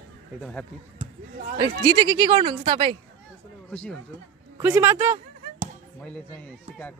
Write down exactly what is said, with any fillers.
एकदम ह्यापी। जित्यो कि के गर्नुहुन्छ तपाईँ? खुसी हुन्छु। खुसी मात्र? मैले चाहिँ सिकाएको